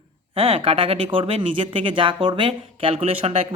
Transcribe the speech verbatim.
হ্যাঁ কাটাকাটি করবে, নিজের থেকে যা করবে ক্যালকুলেশনটা